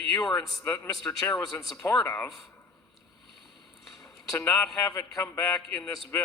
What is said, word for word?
you were in, that Mister Chair was in support of, to not have it come back in this bill.